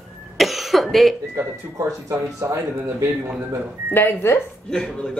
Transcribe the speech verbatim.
they, They've got the two car seats on each side and then the baby one in the middle. That exists? Yeah, really does.